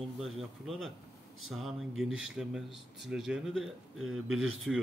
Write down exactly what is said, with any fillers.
Sondaj yapılarak sahanın genişletileceğini de e, belirtiyor.